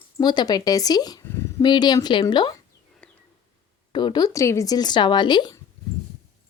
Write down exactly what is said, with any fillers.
మూత పెట్టేసి మీడియం ఫ్లేమ్లో టూ టు త్రీ విజిల్స్ రావాలి.